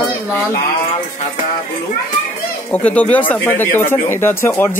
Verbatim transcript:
লাল সাদা ব্লু। ওকে, তো ভিউয়ার্স আপনারা দেখতে পাচ্ছেন এটা হচ্ছে অরিজিনাল